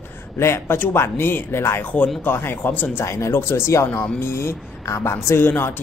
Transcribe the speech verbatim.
และปัจจุบันนี้หลายๆคนก็ให้ความสนใจในโลกโซเชียลเนาะมีอ่าบางสื่อเนาะ